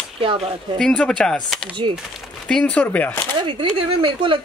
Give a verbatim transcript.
क्या बात है, तीन सौ पचास जी, तीन सौ रुपया। मतलब इतनी देर में मेरे को लगता